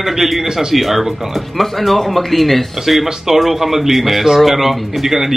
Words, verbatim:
naglilinis ng C R, wag kang ano. Mas ano ako maglinis. O, sige, mas thorough ka maglinis, pero hindi ka naglinis.